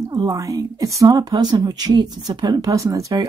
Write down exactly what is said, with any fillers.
lying. It's not a person who cheats. It's a person that's very